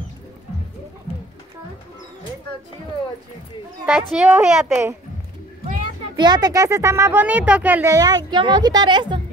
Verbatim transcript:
Está chivo, chiqui. Está chivo, fíjate. Fíjate que este está más bonito que el de allá. ¿Qué vamos a quitar esto?